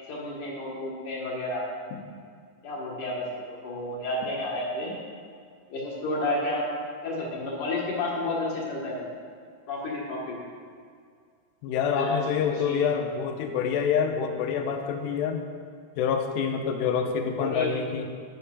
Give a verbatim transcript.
सब कुछ नहीं, नोटबुक पेन वगैरह क्या बोलते हैं वैसे तो याद नहीं आ रहा है मुझे, वैसे स्टोर डाल के आप कर सकते हैं। मतलब कॉलेज के पास तो बहुत अच्छे चलता है, प्रॉफिट ही प्रॉफिट। यार आपने तो ये तो यार बहुत ही बढ़िया यार, बहुत बढ़िया बात कर दी यार। जेरोक्स की मतलब जेरोक्स की दुकान डालने की